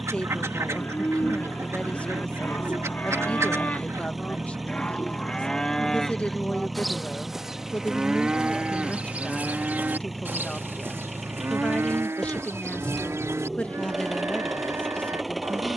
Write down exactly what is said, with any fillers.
tables are convenient ready services of either of the above-mentioned communities. He visited Loya Bigelow for the removal of the North Star to Philadelphia, providing the shipping master could have it in readiness to suit their convenience.